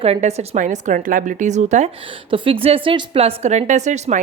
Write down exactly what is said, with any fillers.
Current assets minus current liabilities होता है। तो fixed assets plus current assets